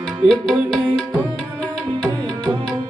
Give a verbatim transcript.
એ કોઈની